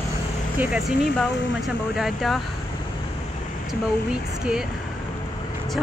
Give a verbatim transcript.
Okay, kat sini bau macam bau dadah, macam bau weed sikit, macam